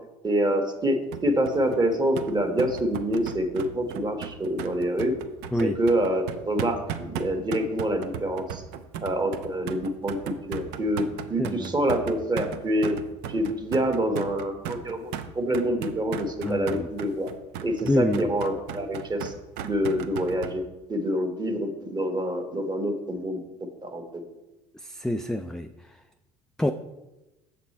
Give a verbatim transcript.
Et euh, ce, qui est, ce qui est assez intéressant, qu'il a bien souligné, c'est que quand tu marches dans les rues, oui. c'est que euh, tu remarques euh, directement la différence euh, entre les différentes cultures. Tu, tu, tu sens l'atmosphère, tu es, tu es bien dans un environnement complètement différent de ce que tu as l'habitude de voir. Et c'est oui. ça qui rend la richesse de, de voyager et de vivre dans un, dans un autre monde qu'on t'a rentré. C'est, c'est vrai. Pour